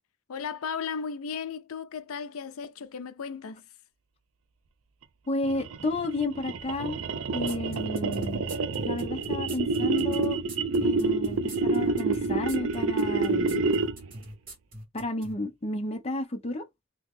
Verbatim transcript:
Hola Paula, muy bien. ¿Y tú qué tal? ¿Qué has hecho? ¿Qué me cuentas? Pues todo bien por acá. Em, la verdad estaba pensando en empezar a organizarme para, para mis, mis metas a futuro.